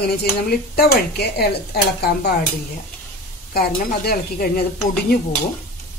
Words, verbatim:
അങ്ങനെ വെച്ചാൽ നമ്മൾ ഇട്ട വഴിക്ക് ഇളക്കാൻ പാടില്ല, കാരണം അത് ഇളക്കി കഴിഞ്ഞാൽ അത് പൊടിഞ്ഞു പോകും.